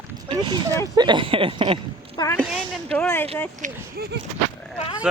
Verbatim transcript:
પાણી આવીને ઢોળાઈ જશે.